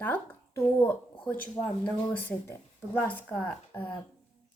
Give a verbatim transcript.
так, то хочу вам наголосити, будь ласка,